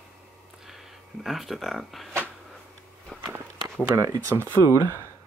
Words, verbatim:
And after that, we're gonna eat some food